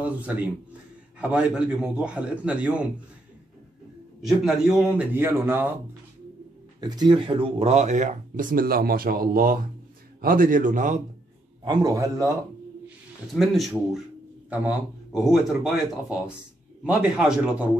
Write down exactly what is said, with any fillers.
وسليم. حبايب قلبي، موضوع حلقتنا اليوم، جبنا اليوم اليالو ناب كتير حلو ورائع، بسم الله ما شاء الله. هذا اليالو ناب عمره هلا ثمان شهور، تمام، وهو ترباية قفص، ما بحاجة لترويض.